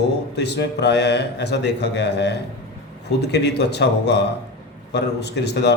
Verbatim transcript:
तो इसमें प्रायः ऐसा देखा गया है, खुद के लिए तो अच्छा होगा पर उसके रिश्तेदार